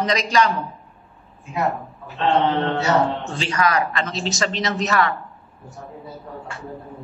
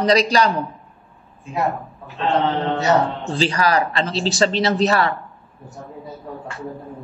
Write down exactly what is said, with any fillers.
Nareklamo? Vihar. Uh, vihar. Anong ibig sabihin ng vihar?